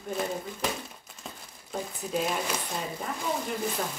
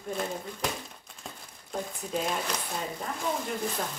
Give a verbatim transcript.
good at everything. But today I decided I'm going to do this a